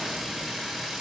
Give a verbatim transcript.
(no speech)